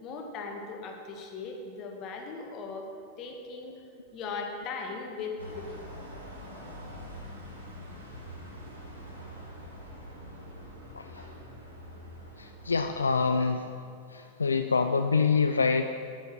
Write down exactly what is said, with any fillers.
more time to appreciate the value of taking your time with me. Yeah, um, we'll probably write